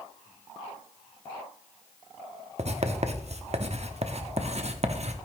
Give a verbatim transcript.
(no speech)